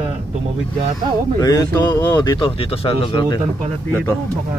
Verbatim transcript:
Tumawid yata, oh, may Ayun to, oh, dito, dito sa lugar dito. Pala dito, baka